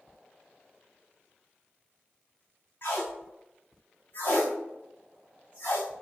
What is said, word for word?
(no speech)